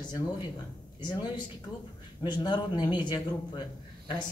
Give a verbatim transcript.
Зиновьева, Зиновьевский клуб международной медиагруппы России.